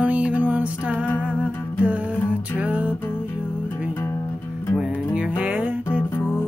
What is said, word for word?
don't even want to stop the trouble you're in when you're headed for